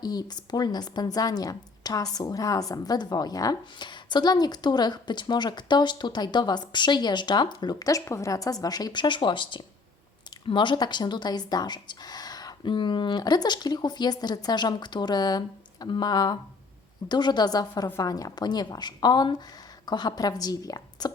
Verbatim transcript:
i wspólne spędzanie czasu razem we dwoje, co dla niektórych być może ktoś tutaj do Was przyjeżdża lub też powraca z Waszej przeszłości. Może tak się tutaj zdarzyć. Rycerz kielichów jest rycerzem, który ma dużo do zaoferowania, ponieważ on kocha prawdziwie. Co